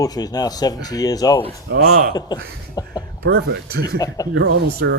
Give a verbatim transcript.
Daughter is now seventy years old. Ah, perfect. You're almost there.